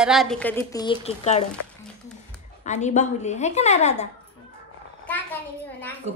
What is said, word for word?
राधिका देते एक एक काढून आणि बाहुली आहे का नाही राधा